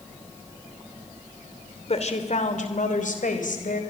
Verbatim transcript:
But she found her mother's face very